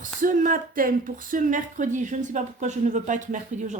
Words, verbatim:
ce matin, pour ce mercredi, je ne sais pas pourquoi je ne veux pas être mercredi aujourd'hui.